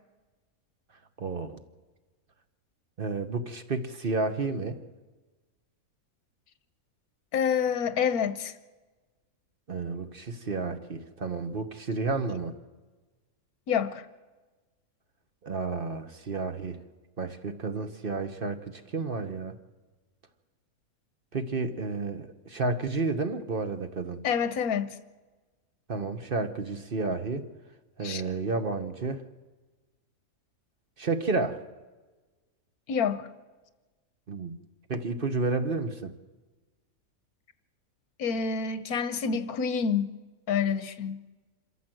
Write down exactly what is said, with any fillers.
O. Ee, bu kişi peki siyahi mi? Ee, evet. Ee, bu kişi siyahi. Tamam. Bu kişi Rihanna mı? Yok. Aa, siyahi. Başka kadın siyahi şarkıcı kim var ya? Peki e, şarkıcıydı değil mi bu arada kadın? Evet, evet. Tamam. Şarkıcı siyahi. Ee, yabancı. Shakira. Yok. Hmm. Peki ipucu verebilir misin? Ee, kendisi bir queen. Öyle düşün.